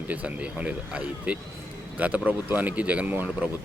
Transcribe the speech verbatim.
సందేహం లేదు. అయితే గత ప్రభుత్వానికి జగన్మోహన్ రెడ్డి ప్రభుత్వం